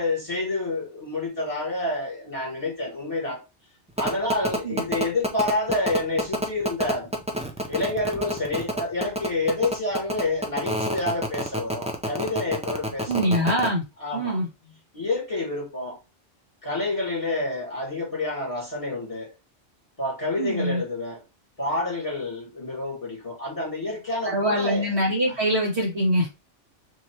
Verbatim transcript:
செய்து முடித்ததாக நான் நினைத்தேன். உண்மைதான். அதனால் இது எதிர்பாராத என்னை சுற்றி இருந்த இளைஞர்களும் சரி, எனக்கு எதேச்சையாகவே நகைச்சுவையாக பேசணும், கவிதை நயத்தோடு பேசணும். அப்படியா? ஆமா. ம். இயற்கை விருப்பம். கலைகளிலே அதிகப்படியான ரசனை உண்டு. ப கவிதைகள் ம். எழுதுவேன். பாடல்கள் மிகவும் பிடிக்கும். அந்த அந்த இயற்கையான குண பரவால்லங்க. நெறைய கையில வச்சிருக்கீங்க.